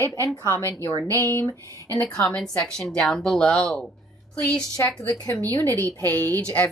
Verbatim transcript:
and comment your name in the comment section down below. Please check the community page every